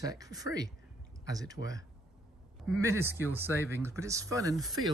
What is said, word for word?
tech for free, as it were. Minuscule savings, but it's fun and feels